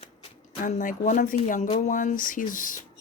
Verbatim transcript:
And like one of the younger ones, he's